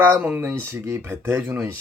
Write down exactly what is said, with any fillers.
빨아먹는 시기, 배태해주는